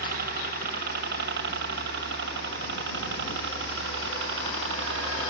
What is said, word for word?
(no speech)